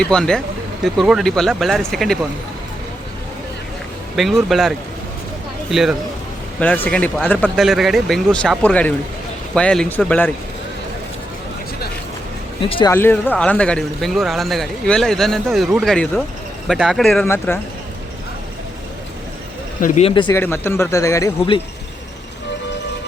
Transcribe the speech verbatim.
Depot ಅಂದೆ. ಇದು Kurugodu depot ಅಲ್ಲ, ಬಳ್ಳಾರಿ ಸೆಕೆಂಡ್ ಡಿಪೋ ಅಂದೆ. ಬೆಂಗಳೂರು ಬಳ್ಳಾರಿ ಇಲ್ಲಿರೋದು ಬಳ್ಳಾರಿ ಸೆಕೆಂಡ್ ಡಿಪೋ. ಅದ್ರ ಪಕ್ಕದಲ್ಲಿರೋ ಗಾಡಿ ಬೆಂಗಳೂರು ಶಾಪುರ್ ಗಾಡಿ ಬಿಡಿ, ವಯ ಲಿಂಗ್ಸೂರು ಬಳ್ಳಾರಿ. ನೆಕ್ಸ್ಟ್ ಅಲ್ಲಿರೋದು ಆಳಂದ ಗಾಡಿ ಬಿಡಿ, ಬೆಂಗಳೂರು ಆಳಂದ ಗಾಡಿ. ಇವೆಲ್ಲ ಇದನ್ನಂತ ರೂಟ್ ಗಾಡಿ ಇದು. ಬಟ್ ಆ ಕಡೆ ಇರೋದು ಮಾತ್ರ ನೋಡಿ ಬಿ ಎಮ್ ಟಿ ಸಿ ಗಾಡಿ ಮತ್ತೊಂದು ಬರ್ತದೆ ಗಾಡಿ ಹುಬ್ಳಿ